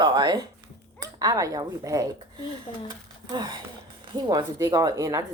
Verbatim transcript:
thigh. I like y'all, we back. He wants to dig all in. I just